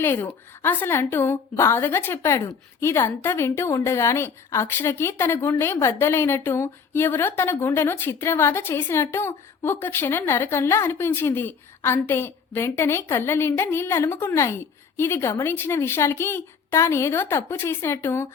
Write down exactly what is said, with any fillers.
లేదు అసలు అంటూ బాధగా చెప్పాడు. ఇదంతా వింటూ ఉండగానే అక్షరకి తన గుండె బద్దలైనట్టు, ఎవరో తన గుండెను చిత్రవాద చేసినట్టు ఒక్క క్షణం నరకంలా అనిపించింది. అంతే, వెంటనే కళ్ళ నిండా నీళ్లు అలుముకున్నాయి. ఇది గమనించిన విశాల్కి తానేదో తప్పు చేసినట్టు